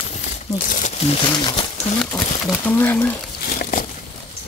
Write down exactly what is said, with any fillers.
nih, ini kenak off, udah kemana?